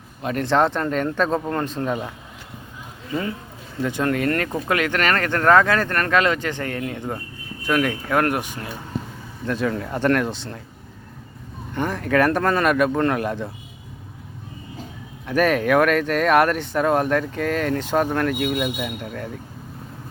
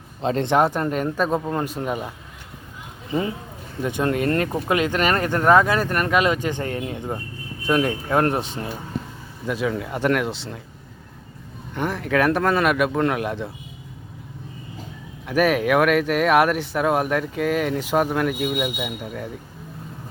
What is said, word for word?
వాటిని సాగుతుంటే ఎంత గొప్ప మనసు ఉండాలా. ఇదిగో చూడండి ఎన్ని కుక్కలు ఇతను ఇతను రాగానే ఇతను వెనకాలే వచ్చేసాయి అన్నీ. ఇదిగో చూడండి ఎవరిని చూస్తున్నాయి, ఇదిగో చూడండి అతనే చూస్తున్నాయి. ఇక్కడ ఎంతమంది ఉన్నారు డబ్బు ఉన్న వాళ్ళు, అదో అదే ఎవరైతే ఆదరిస్తారో వాళ్ళ దగ్గరికే నిస్వార్థమైన జీవులు వెళ్తాయంటారు. అది